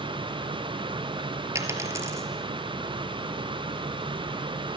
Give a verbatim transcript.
(no speech)